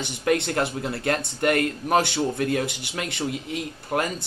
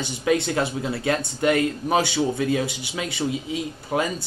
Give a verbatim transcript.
It's as basic as we're going to get today. Nice short video, so just make sure you eat plenty